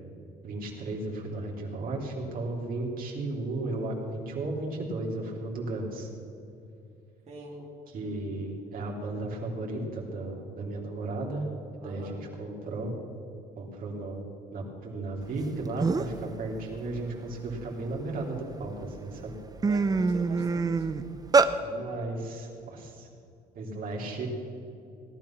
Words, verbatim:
vinte e três eu fui no Red Hot, então vinte e um, eu, a- vinte e um ou vinte e dois eu fui no do Guns, Sim. que é a banda favorita da, da minha namorada. E daí a Aham. gente comprou, comprou no, na, na V I P lá pra ficar pertinho e a gente conseguiu ficar bem na beirada do palco, assim, sabe? É, eu curtia bastante. Mas, nossa, o Slash